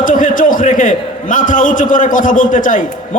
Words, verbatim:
চোখে চোখ রেখে মাথা উঁচু করে কথা বলতে চাই।